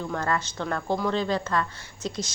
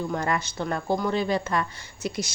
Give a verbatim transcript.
Tumour আসতো না। কোমরে ব্যথা চিকিৎসা